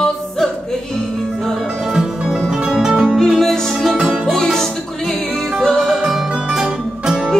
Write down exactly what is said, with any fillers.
مش نبقوا يشتكوا ليها